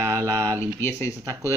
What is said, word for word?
la limpieza y ese atasco de